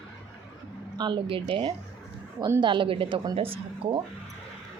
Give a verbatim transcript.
ಆಲೂಗೆಡ್ಡೆ, ಒಂದು ಆಲೂಗೆಡ್ಡೆ ತೊಗೊಂಡ್ರೆ ಸಾಕು.